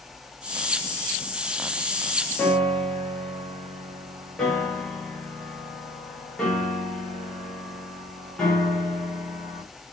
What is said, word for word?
(no speech)